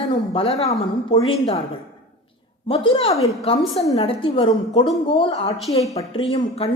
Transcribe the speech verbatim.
கண்ணனும் பலராமனும் பொழிந்தார்கள். மதுராவில் கம்சன் நடத்தி வரும் கொடுங்கோல் ஆட்சியை பற்றியும் கண்ணன்